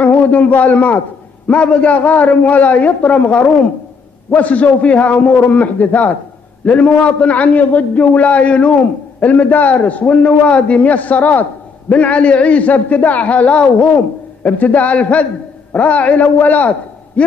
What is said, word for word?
عهود ظالمات ما بقى غارم ولا يطرم غروم، وسسوا فيها أمور محدثات للمواطن عن يضج ولا يلوم. المدارس والنوادي ميسرات بن علي عيسى ابتدعها لا وهم، ابتدع الفذ راعي الأولات